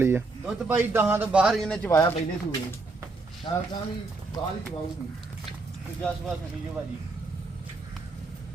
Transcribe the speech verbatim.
ਦੁੱਧ ਭਾਈ ਦਹਾਂ ਤੋਂ ਬਾਹਰ ਇਹਨੇ ਚਵਾਇਆ ਪਹਿਲੇ ਸੂਏ ਤਾਂ ਤਾਂ ਵੀ ਬਾਹਰ ਹੀ ਚਵਾਉਗੀ ਦੂਜਾ ਸਵਾ ਸੁਣੀ ਜੋ ਭਾਜੀ